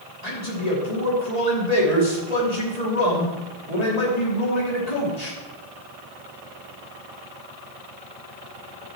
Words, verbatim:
I'm to be a poor crawling beggar sponging for rum when I might be rolling in a coach.